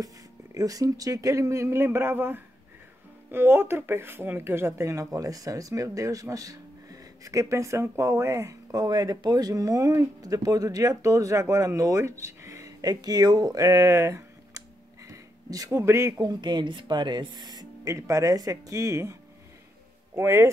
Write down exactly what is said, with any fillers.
eu senti que ele me, me lembrava um outro perfume que eu já tenho na coleção. Eu disse, meu Deus, mas fiquei pensando qual é, qual é. Depois de muito, depois do dia todo, já agora à noite, é que eu é, descobri com quem ele se parece. Ele parece aqui com esse